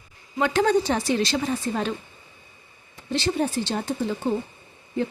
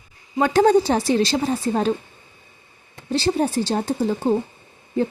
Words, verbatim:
మొట్టమొదటి రాశి వృషభ రాశి వారు. వృషభ రాశి జాతకులకు